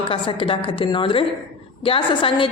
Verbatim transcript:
ಕಸಕ್ಕೆ ದಾಕತ್ತೀನಿ ನೋಡ್ರಿ ಗ್ಯಾಸ್ ಸಣ್ಣ